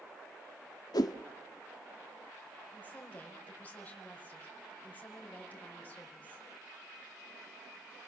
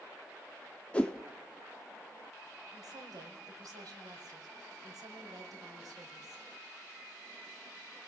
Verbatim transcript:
And someday the procession rested, and someone read divine service.